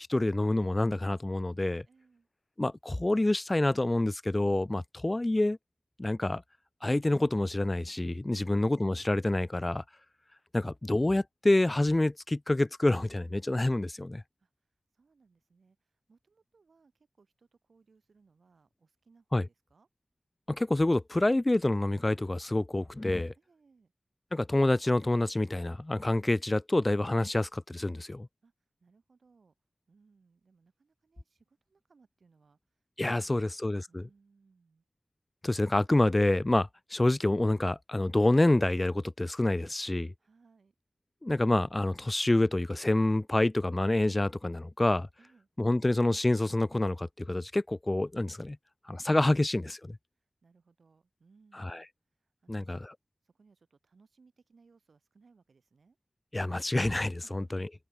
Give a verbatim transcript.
一人で飲むのもなんだかなと思うので、うん。ま、交流したいなとは思うんですけど、ま、とはいえ、なんか相手のことも知らないし、自分のことも知られてないから、なんかどうやって始めつきっかけ作ろうみたいなめっちゃ悩むんですよね。あ、そうなんですね。もともとは結構人と交流するのはお好きなはい。方ですか？あ、結構そういうことプライベートの飲み会とかすごく多くて、ええ。なんか友達の友達みたいな、あ、関係値だとだいぶ話しやすかったりするんですよ。あ、なるほど。うん、でもなかなかね、仕事仲間っていうのは、いや、そうですそうです。うーん。そうですね、なんかあくまで、まあ、正直おなんか、あの、同年代でやることって少ないですし、はい。なんか、まあ、あの、年上というか先輩とかマネージャーとかなのか、ええ。もうほんとにその新卒の子なのかっていう形、結構こう、なんですかね、あの、差が激しいんですよね。なるほど。うん。はい。あ、じゃあ、なんか、そこにはちょっと楽しみ的な要素は少ないわけですね。いや、間違いないです、ほんとに。